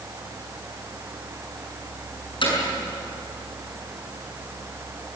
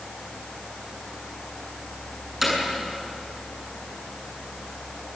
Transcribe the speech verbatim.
(no speech)